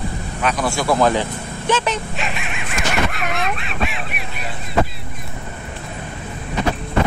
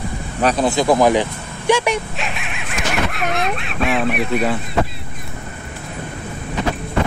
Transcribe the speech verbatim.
Maintenant, c'est comment aller. Ah, mais